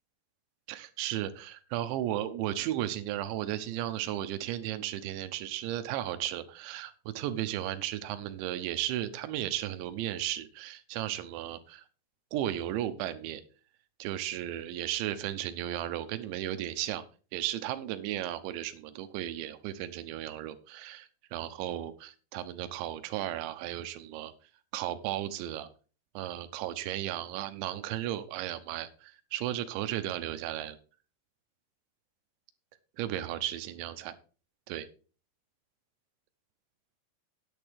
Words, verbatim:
是，然后我我去过新疆，然后我在新疆的时候，我就天天吃，天天吃，实在太好吃了。我特别喜欢吃他们的，也是他们也吃很多面食，像什么过油肉拌面，就是也是分成牛羊肉，跟你们有点像，也是他们的面啊或者什么都会也会分成牛羊肉。然后他们的烤串儿啊，还有什么烤包子啊，呃，烤全羊啊，馕坑肉，哎呀妈呀！说着口水都要流下来了，特别好吃新疆菜。对，